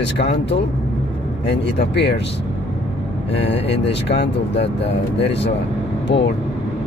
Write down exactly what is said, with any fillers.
scan tool, and it appears uh, in the scan tool that uh, there is a port